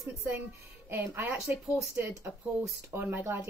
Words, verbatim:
distancing. Um, I actually posted a post on my Gladiator